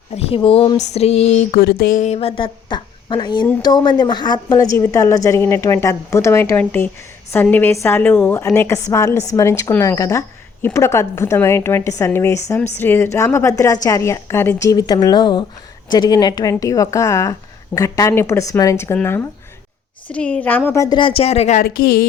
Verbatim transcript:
హరి ఓం శ్రీ గురుదేవ దత్త. మనం ఎంతోమంది మహాత్ముల జీవితాల్లో జరిగినటువంటి అద్భుతమైనటువంటి సన్నివేశాలు అనేక సార్లు స్మరించుకున్నాం కదా. ఇప్పుడు ఒక అద్భుతమైనటువంటి సన్నివేశం శ్రీ రామభద్రాచార్య గారి జీవితంలో జరిగినటువంటి ఒక ఘట్టాన్ని ఇప్పుడు స్మరించుకుందాము. శ్రీ రామభద్రాచార్య గారికి